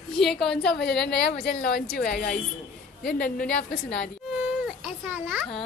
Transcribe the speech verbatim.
ये कौन सा भजन है? नया भजन लॉन्च हुआ है गाइस, जो नन्नू ने आपको सुना दिया। ऐसा हाँ।